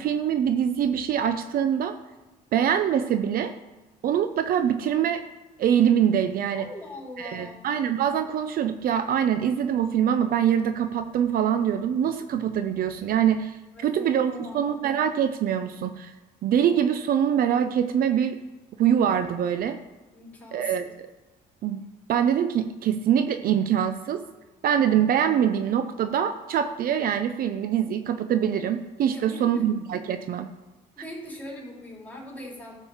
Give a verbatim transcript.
filmi, bir diziyi, bir şeyi açtığında beğenmese bile onu mutlaka bitirme eğilimindeydi. Yani e, Allah aynen bazen konuşuyorduk ya, aynen izledim o filmi ama ben yarıda kapattım falan diyordum. Nasıl kapatabiliyorsun? Yani kötü bile olsa Allah. sonunu merak etmiyor musun? Deli gibi sonunu merak etme bir huyu vardı böyle. E, İmkansız. Ben dedim ki kesinlikle imkansız. Ben dedim beğenmediğim noktada çat diye yani filmi, diziyi kapatabilirim. Hiç de Ya sonunu benim merak etmem. benim de şöyle bir huyum var. Bu da insan